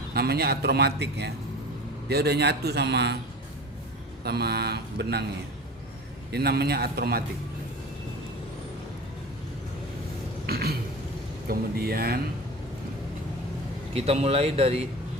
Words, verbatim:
namanya atromatik ya. Dia udah nyatu sama sama benangnya. Ini namanya atromatik. Kemudian kita mulai dari